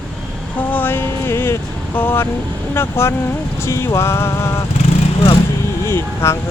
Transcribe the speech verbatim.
คอยก่อนนครชีวาเมื่อพี่ห่าง